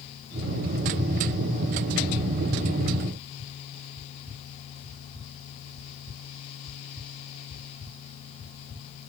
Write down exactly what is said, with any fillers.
(no speech)